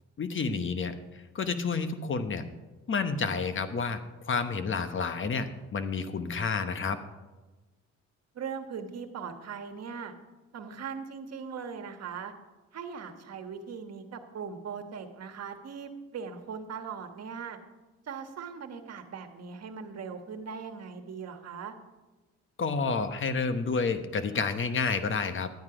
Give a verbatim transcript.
วิธีนี้เนี่ยก็จะช่วยให้ทุกคนเนี่ยมั่นใจครับว่าความเห็นหลากหลายเนี่ยมันมีคุณค่านะครับ เรื่องพื้นที่ปลอดภัยเนี่ยสำคัญจริงๆเลยนะคะถ้าอยากใช้วิธีนี้กับกลุ่มโปรเจกต์นะคะที่เปลี่ยนคนตลอดเนี่ยจะสร้างบรรยากาศแบบนี้ให้มันเร็วขึ้นได้ยังไงดีเหรอคะก็ให้เริ่มด้วยกติกาง่ายๆก็ได้ครับ